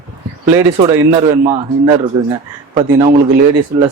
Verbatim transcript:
லேடிஸோட inner வேணுமா, inner இருக்குதுங்க. பார்த்தீங்கன்னா உங்களுக்கு லேடிஸில்